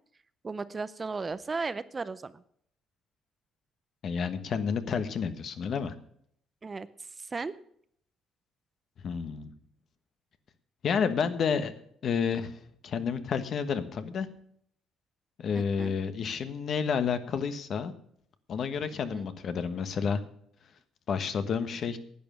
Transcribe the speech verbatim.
Bu motivasyon oluyorsa evet var o zaman. Yani kendini telkin ediyorsun, öyle mi? Evet, sen? Hmm. Yani ben de e, kendimi telkin ederim tabii de. Hı hı, E, işim neyle alakalıysa ona göre hı kendimi hı, motive ederim. Mesela başladığım şey